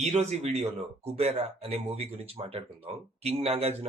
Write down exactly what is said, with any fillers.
ఈ రోజు ఈ వీడియోలో కుబేరా అనే మూవీ గురించి మాట్లాడుకుందాం. కింగ్ నాగార్జున